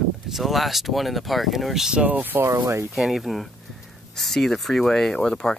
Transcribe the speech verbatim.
It's the last one in the park, and we're so far away you can't even see the freeway or the park.